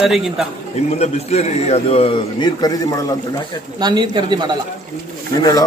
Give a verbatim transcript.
ಸರಿಗಿಂತ ಇನ್ ಮುಂದೆ ಬಿಸ್ಲೇರಿ ಅದು ನೀರು ಖರೀದಿ ಮಾಡಲ್ಲ ಅಂತ ನಾನು ನೀರು ಖರೀದಿ ಮಾಡಲ್ಲ ನೀನು ಹೇಳ